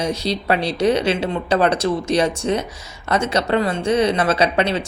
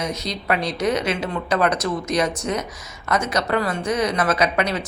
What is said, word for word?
Heat பண்ணிவிட்டு ரெண்டு முட்டை உடச்சி ஊற்றியாச்சு. அதுக்கப்புறம் வந்து நம்ம கட் பண்ணி வச்சுருக்க